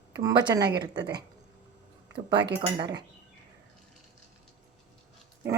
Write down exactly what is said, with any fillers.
ತುಂಬ ಚೆನ್ನಾಗಿರ್ತದೆ ತುಪ್ಪ ಹಾಕಿಕೊಂಡರೆ.